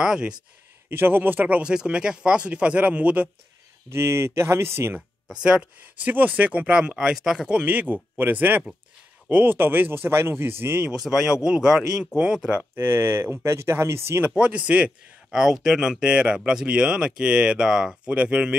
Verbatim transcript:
imagens e já vou mostrar para vocês como é que é fácil de fazer a muda de terramicina, tá certo? Se você comprar a estaca comigo, por exemplo, ou talvez você vai num vizinho, você vai em algum lugar e encontra é, um pé de terramicina, pode ser a Alternanthera brasiliana, que é da folha vermelha,